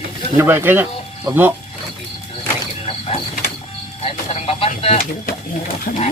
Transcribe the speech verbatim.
Ini baiknya, Pak Mo. Ayo sarang bapak